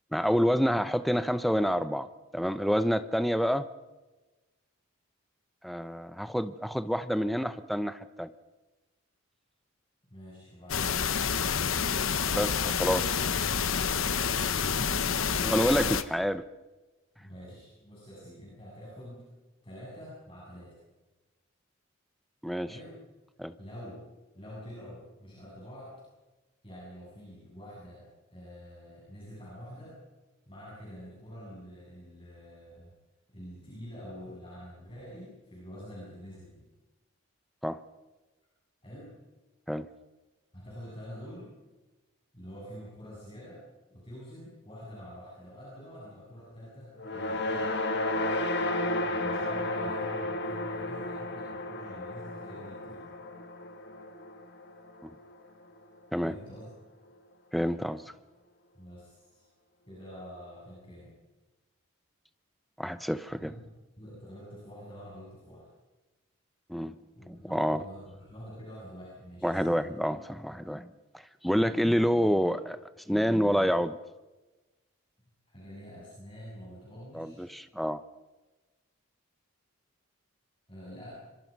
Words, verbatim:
مع اول وزنه هحط هنا خمسة وهنا أربعة. تمام. الوزنه الثانيه بقى آه هاخد هاخد واحده من هنا احطها الناحيه الثانيه. ماشي. بس خلاص. انا بقول لك مش عارف. ماشي. بص يا سيدي، انت هتاخد تلاتة مع تلاتة. ماشي. حلو. حلو. لو لو طلعوا مش قد بعض، يعني لو في واحدة آه نزلت عن واحدة، معنى كده ان الكرة ال- ال- التقيلة او اللي عن الباقي في الوزنة اللي نزلت دي. اه. حلو. حلو. هتاخد التلاتة دول اللي هو فيهم الكرة الزيادة، وتوزن واحدة مع واحدة، لو قد بعض يبقى الكرة التالتة هي الأقوى. لو مش قد بعض في في واحدة نزلت عن التانية، يبقى الكرة اللي نزلت هي دي التقيلة. تمام. فهمت قصدي؟ فهمت قصدك. بس كده كام كام؟ واحد صفر كده. لا، انت غلطت في واحدة وانا غلطت في واحدة. امم لا، اه. واحدة غلطت واحدة، كده واحد واحد. ماشي واحد صح. واحد اه صح، واحد واحد. بقول لك ايه اللي له اسنان ولا يعض؟ حاجة ليها أسنان وما ما بتعضش. يعضش اه. آه، القلم.